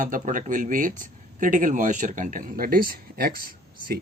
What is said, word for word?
of the product will be its critical moisture content, that is X C.